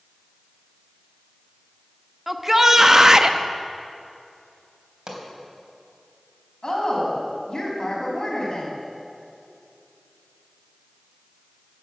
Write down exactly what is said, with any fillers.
Oh, God! Oh, you're Barbara Warner then.